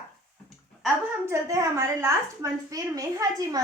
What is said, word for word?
अब हम चलते हैं हमारे लास्ट मंथ फिर में हाजी